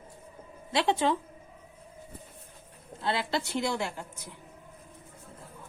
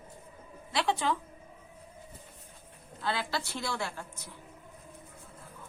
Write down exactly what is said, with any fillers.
দেখেছো? আর একটা ছিঁড়েও দেখাচ্ছে, দেখো